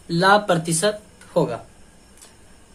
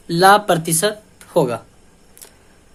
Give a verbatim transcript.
लाभ प्रतिशत होगा।